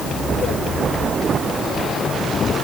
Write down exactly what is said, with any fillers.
(no speech)